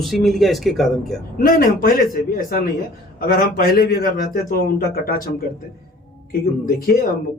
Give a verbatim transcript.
खुशी मिल गया, इसके कारण क्या? नहीं नहीं, हम पहले से भी, ऐसा नहीं है। अगर हम पहले भी अगर रहते तो उनका कटाक्ष हम करते, क्योंकि देखिए